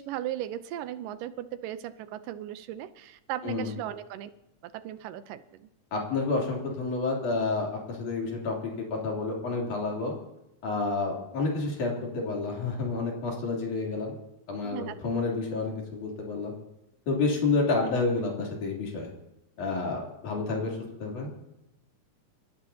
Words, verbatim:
ভালোই লেগেছে। অনেক মজা করতে পেরেছি আপনার কথাগুলো শুনে। তো আপনাকে আসলে হুম। অনেক, অনেক বাদ আপনি ভালো থাকবেন। আপনাকেও অসংখ্য ধন্যবাদ। আ আপনার সাথে এই বিষয়ে টপিকে কথা বলে অনেক ভাল লাগলো। আ অনেক কিছু শেয়ার করতে পারলাম। অনেক নস্টালজিক হয়ে গেলাম। আমার হ্যাঁ, আচ্ছা। ভ্রমণের বিষয়ে অনেক কিছু বলতে পারলাম। তো বেশ সুন্দর একটা আড্ডা হয়ে গেল আপনার সাথে এই বিষয়ে। আ ভালো থাকবেন, সুস্থ থাকবেন।